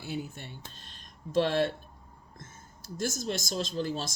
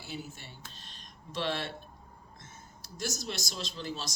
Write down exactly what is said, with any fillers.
anything. But this is where Source really wants